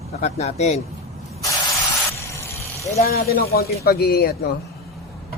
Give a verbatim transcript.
Kakat natin. Kailangan natin ng konting pag-iingat, no?